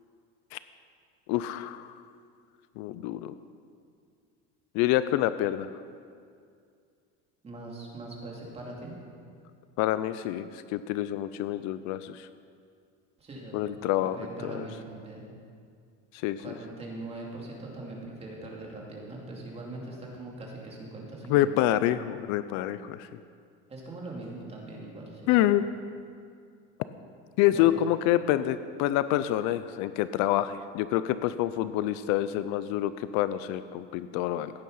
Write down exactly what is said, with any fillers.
Uf, muy duro. Yo diría que una pierna. Más, más puede ser para ti. Para mí sí, es que utilizo mucho mis dos brazos Sí, yo por el trabajo y todo eso. realmente Sí, sí, sí. cuarenta y nueve por ciento también prefiere perder la pierna, pues igualmente está como casi que cincuenta cincuenta. Reparejo, reparejo, así. Es como lo mismo también, igual sí. Mm. Sí, eso como que depende, pues, la persona en en qué trabaje. Yo creo que, pues, para un futbolista debe ser más duro que para, no sé, para un pintor o algo.